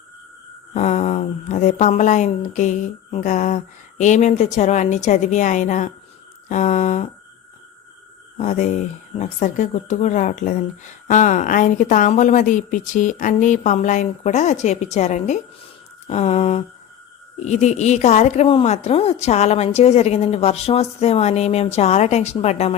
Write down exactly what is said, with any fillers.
అదే పంబలాయనకి ఇంకా ఏమేమి తెచ్చారో అన్నీ చదివి ఆయన అదే నాకు సరిగ్గా గుర్తు కూడా రావట్లేదండి. ఆయనకి తాంబూలం అది ఇప్పించి అన్నీ పంబలాయనకి కూడా చేపించారండి. ఇది ఈ కార్యక్రమం మాత్రం చాలా మంచిగా జరిగిందండి. వర్షం వస్తుందేమో అని మేము చాలా టెన్షన్ పడ్డామండి.